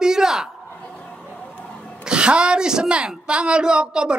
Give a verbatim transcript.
Apabila hari Senin tanggal dua Oktober